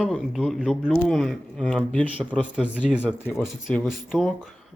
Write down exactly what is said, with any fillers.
Люблю більше просто зрізати ось цей листок,